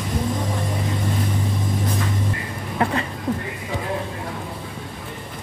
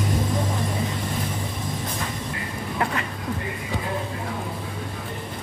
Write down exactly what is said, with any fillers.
Acá.